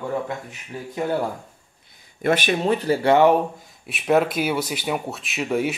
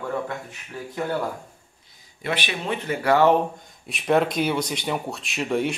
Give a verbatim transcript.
Agora eu aperto o display aqui, olha lá. Eu achei muito legal, espero que vocês tenham curtido aí.